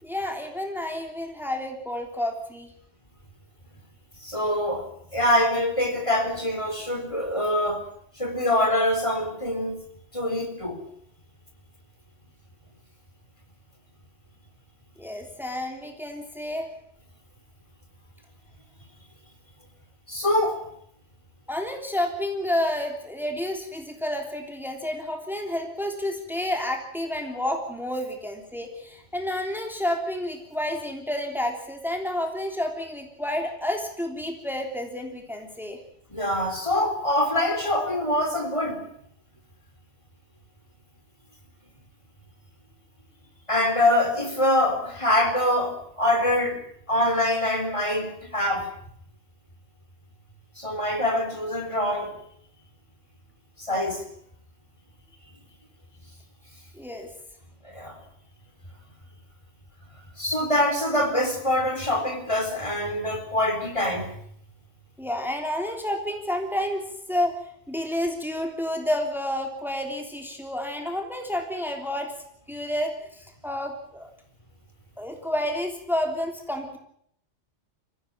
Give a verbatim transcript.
Yeah, even I will have a cold coffee. So yeah, I will take a cappuccino. Should uh, should we order something to eat too? Yes, and we can say So online shopping uh, reduce physical effort, we can say, and offline help us to stay active and walk more, we can say. And online shopping requires internet access, and offline shopping required us to be pre- present, we can say. yeah, so offline shopping was a good and uh, if uh, had uh, ordered online and might have so might have a chosen wrong size. Yes. Yeah. So that's the best part of shopping plus and the quality time. Yeah, and online shopping sometimes uh, delays due to the uh, queries issue, and offline shopping avoids curious uh, queries problems completely.